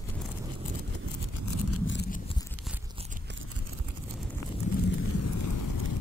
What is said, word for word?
(no speech)